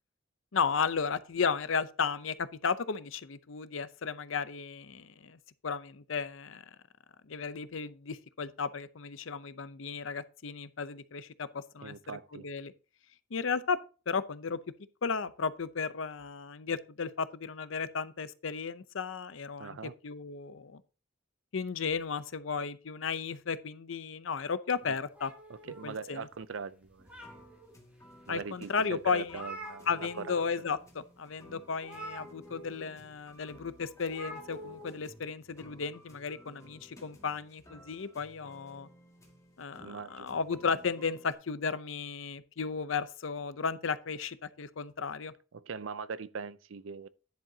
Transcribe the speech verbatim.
No, allora ti dirò, in realtà mi è capitato, come dicevi tu, di essere magari sicuramente ehm, di avere dei periodi di difficoltà, perché come dicevamo i bambini, i ragazzini in fase di crescita possono essere Infatti. crudeli. In realtà però quando ero più piccola, proprio per eh, in virtù del fatto di non avere tanta esperienza, ero anche Ah-ah. più più ingenua se vuoi, più naïf, quindi no, ero più Mh. aperta Okay, in quel magari al senso. contrario allora. Al Magari ti ti contrario sei poi creata una una avendo corazza. esatto, avendo poi avuto delle delle brutte esperienze o comunque delle esperienze deludenti, magari con amici, compagni, così, poi ho ehm, ho Immagino. avuto la tendenza a chiudermi più verso durante la crescita che il contrario. Okay, ma magari pensi che